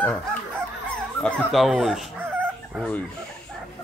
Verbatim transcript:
Ó, aqui tá os... os